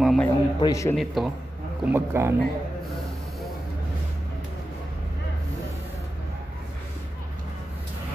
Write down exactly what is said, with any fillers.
Mamaya ang presyo nito kung magkano.